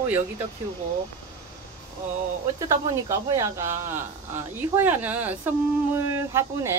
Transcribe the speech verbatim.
여기도 키우고 어, 어쩌다 보니까 호야가 아, 이 호야는 선물 화분에